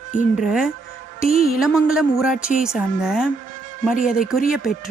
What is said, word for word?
இன்று டி இளமங்கலம் ஊராட்சியை சார்ந்த மரியாதைக்குரிய பெற்றோர்